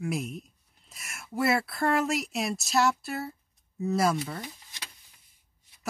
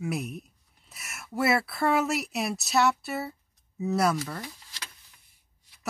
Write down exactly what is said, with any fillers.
me. We're currently in chapter number